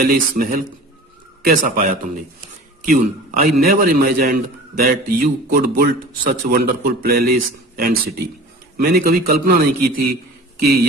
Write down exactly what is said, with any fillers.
Palace महल कैसा पाया तुमने? Queue, I never imagined that you could build such wonderful palace and city. मैंने कभी कल्पना नहीं की थी कि